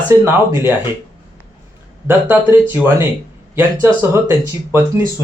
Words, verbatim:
असे नाव दिले आहे। दत्तात्रय चिवाने यांच्यासह त्यांची पत्नी